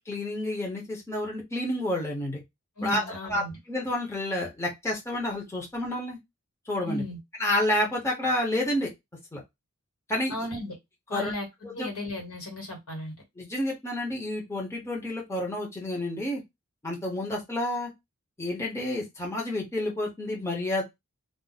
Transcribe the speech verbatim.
Cleaning ఇయన్నీ చేసింది ఎవరండి? క్లీనింగ్ వాళ్ళేనండి. ఇప్పుడు హ్మ్. ఆహ్, ఇప్పుడు అవునండి. అద్దెకి వాళ్ళని ల లెక్క చేస్తామండి? అసలు చూస్తామండి ఆళ్ళని? చూడమండి. హ్మ్. కానీ ఆళ్ళు లేపోతే అక్కడ లేదండి అసల. కానీ ఈ అవునండి. వాళ్ళు లేకపోతే కరోనా ఏది లేదు నిజంగా చెప్పాలంటే. నిజంగా చెప్తున్నానండి. ఈ ట్వెంటీ ట్వెంటీలో కరోనా వచ్చింది గానండి, అంతకుముందు అసలా ఏంటంటే సమాజం ఎటెళ్ళిపోతుంది, మర్యాద